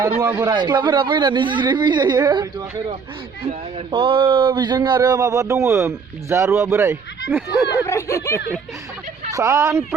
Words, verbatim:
Ruah borai. Setelah berapa ini sendiri saya. Oh, bisa nggak ada apa dong? Zarua borai. San